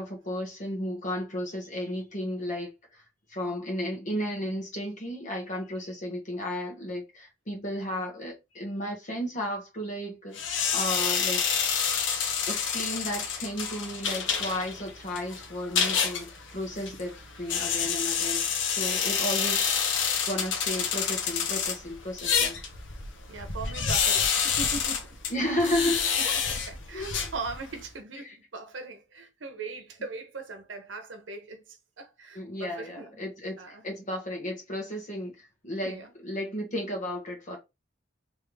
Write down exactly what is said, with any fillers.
of a person who can't process anything like from in an in an instantly. I can't process anything. I like people have uh, my friends have to like uh like explain that thing to me like twice or thrice for me to process that thing again and again. So it always gonna say processing, processing, processing. Yeah, for me, buffering. For me, it should be buffering. Wait, wait for some time. Have some patience. Yeah, yeah. Buffering. It's it's Uh, it's buffering. It's processing. Like yeah. let me think about it for.